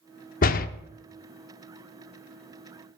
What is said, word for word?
(no speech)